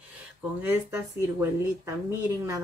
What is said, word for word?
con esta ciruelita. Miren nada